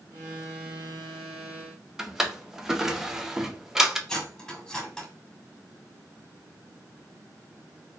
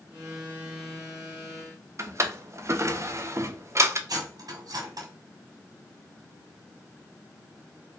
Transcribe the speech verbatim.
(no speech)